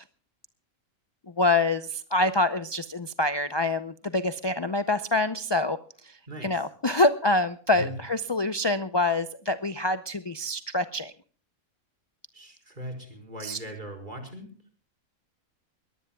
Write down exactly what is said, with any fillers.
was I thought it was just inspired. I am the biggest fan of my best friend, so, you know, Nice. um, but Yeah. her solution was that we had to be stretching. Stretching while you S guys are watching?